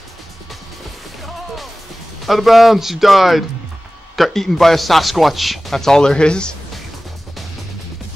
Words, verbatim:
Out of bounds, you died. Got eaten by a Sasquatch. That's all there is.